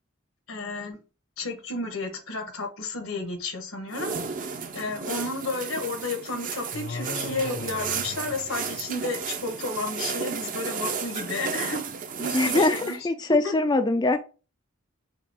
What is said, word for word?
Ee, Çek Cumhuriyeti, Prag tatlısı diye geçiyor sanıyorum. Ee, onun böyle orada yapılan bir tatlıyı Türkiye'ye uyarlamışlar ve sadece içinde çikolata olan bir şey. Biz böyle waffle gibi. Hiç şaşırmadım gel.